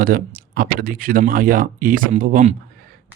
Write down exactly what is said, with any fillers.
അത് അപ്രതീക്ഷിതമായ ഈ സംഭവം